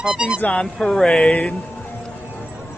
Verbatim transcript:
Puppies on parade.